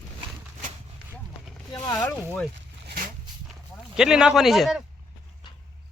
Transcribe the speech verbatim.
કેટલી નાખવાની છે?